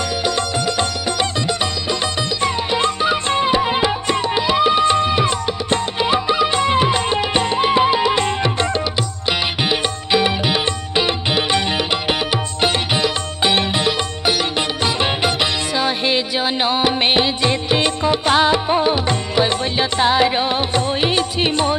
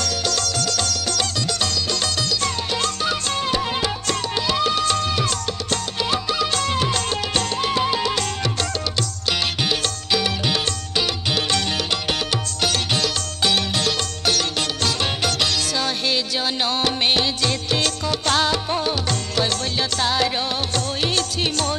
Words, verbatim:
जनमे जेते को पाप कैबल्य तार होई मोर।